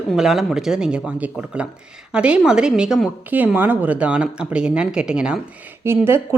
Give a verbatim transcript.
உங்களால் முடிச்சதை நீங்கள் வாங்கி கொடுக்கலாம். அதே மாதிரி மிக முக்கியமான ஒரு தானம் அப்படி என்னன்னு கேட்டிங்கன்னா, இந்த